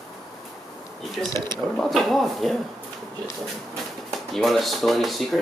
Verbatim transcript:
You just said no. We're about to vlog, yeah. You just said. You want to spill any secrets?